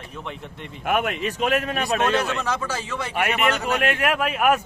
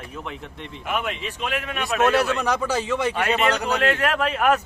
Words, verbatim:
भाई कदे भी हाँ भाई इस कॉलेज में ना इस कॉलेज में ना पढ़ाइयो भाई कॉलेज है भाई। आज